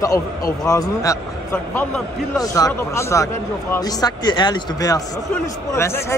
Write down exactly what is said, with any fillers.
Auf, auf Rasen? Ja. Sag, Wanda, Bilder, stark, stark. Ich sag dir ehrlich, du wärst. Natürlich, Bruder.